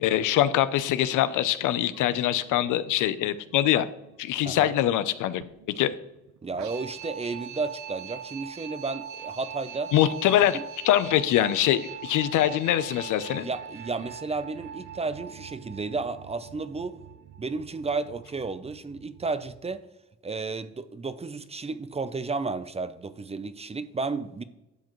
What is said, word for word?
Ee, şu an K P S S geçen hafta açıklandı. İlk tercihin açıklandı. Şey e, tutmadı ya. Şu ikinci tercih ne zaman açıklanacak peki? Ya o işte Eylül'de açıklanacak. Şimdi şöyle ben Hatay'da... Muhtemelen tutar mı peki yani? Şey ikinci tercihin neresi mesela senin? Ya, ya mesela benim ilk tercihim şu şekildeydi. Aslında bu benim için gayet okey oldu. Şimdi ilk tercihte e, dokuz yüz kişilik bir kontenjan vermişlerdi. dokuz yüz elli kişilik. Ben bir